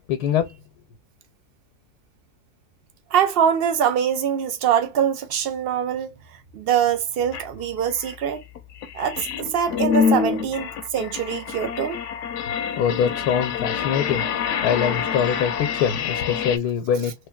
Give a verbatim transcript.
picking up. I found this amazing historical fiction novel, The Silk Weaver Secret. It's set in the seventeenth century Kyoto. Oh, that sounds fascinating. I love historical fiction, especially when it